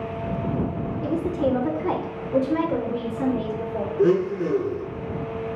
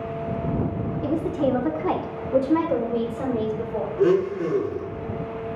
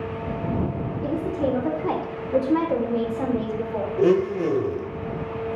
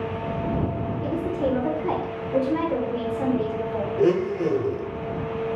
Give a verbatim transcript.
It was the tale of a kite, which Michael had read some days before.